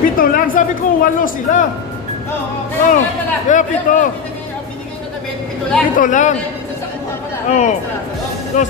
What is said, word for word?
Pito lang, sabi ko walo sila. Oo, kaya oh, pala. Kaya pito. Binigay na damit, pito lang. Pito lang. Oo.